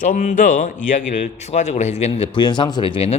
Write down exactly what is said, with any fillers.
좀 더 이야기를 추가적으로 해주겠는데, 부연상수를 해주겠는데